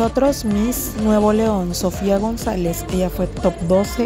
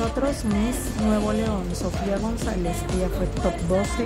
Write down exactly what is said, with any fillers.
Otro es Miss Nuevo León, Sofía González. Ella fue top doce